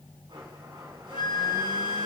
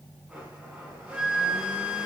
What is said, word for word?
(no speech)